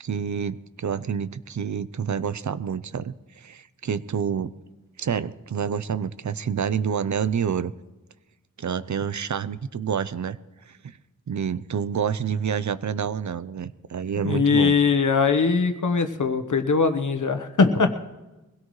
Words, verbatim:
que, que eu acredito que tu vai gostar muito, sabe? Que tu, sério, tu vai gostar muito, que é a Cidade do Anel de Ouro. Que ela tem um charme que tu gosta, né? De, tu gosta de viajar pra dar o anel, né? Aí é muito bom. E aí começou, perdeu a linha já.